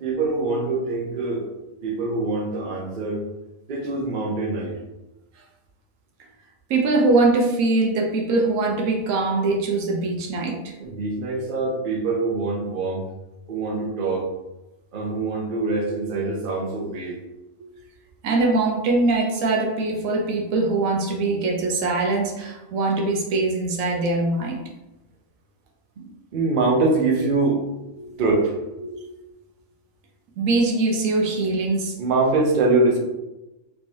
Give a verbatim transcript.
People who want to think, uh, people who want the answer, they choose mountain night. People who want to feel, the people who want to be calm, they choose the beach night. Beach nights are people who want warmth, who want to talk, uh, who want to rest inside the sounds of wave. And the mountain nights are the pe- for the people who wants to be get the silence, who want to be space inside their mind. Mm, Mountains gives you truth. Beach gives you healings. Mountains tell you this.